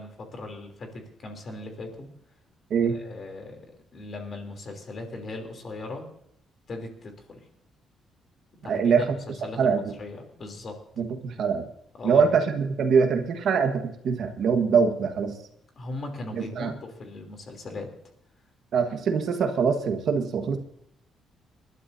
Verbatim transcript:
الفترة اللي فاتت، الكام سنة اللي فاتوا، ايه. آه، لما المسلسلات اللي هي القصيرة ابتدت تدخل، اللي هي تحديدا خمستاشر المسلسلات حلقه دي، المصرية بالظبط. خمستاشر حلقه. لو انت اه، عشان كان بيبقى ثلاثين حلقه انت كنت بتزهق، اللي هو بتدوخ بقى خلاص. هما كانوا بيمطوا يستنى. في المسلسلات. هتحس المسلسل خلاص، هو خلص هو خلص.